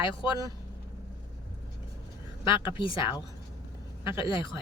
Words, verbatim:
หลายคนมากกับพี่สาวมากกับเอื้อยข่อย